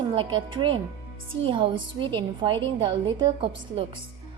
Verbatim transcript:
like a dream. See how sweet and inviting the little corpse looks.